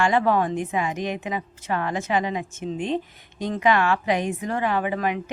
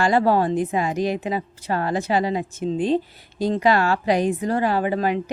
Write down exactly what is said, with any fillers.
చాలా బాగుంది శారీ అయితే నాకు చాలా చాలా నచ్చింది. ఇంకా ఆ ప్రైస్లో రావడం అంటే